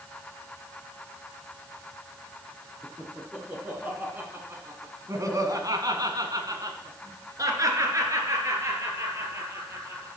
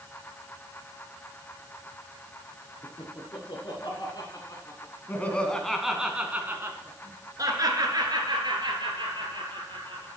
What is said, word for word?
(no speech)